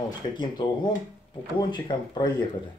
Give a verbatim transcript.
Вот, с каким-то углом, уклончиком проехали.